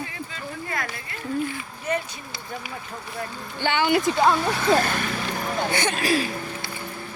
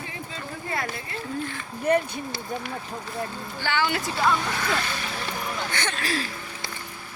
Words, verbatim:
लाउनु छिटो आउनुहोस्